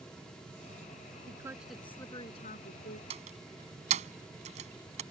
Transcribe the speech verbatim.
He clutched its slippery top with both hands.